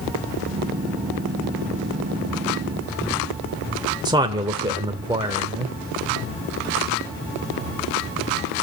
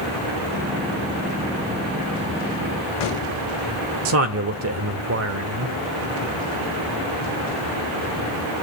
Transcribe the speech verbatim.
Sonya looked at him inquiringly.